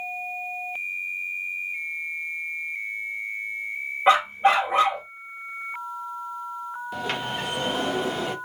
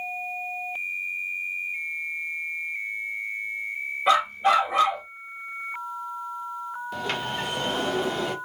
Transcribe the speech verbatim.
(no speech)